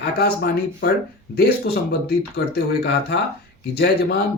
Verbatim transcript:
आकाशवाणी पर देश को संबोधित करते हुए कहा था कि जय जवान